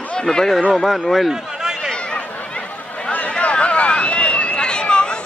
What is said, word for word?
Me pega de nuevo Manuel.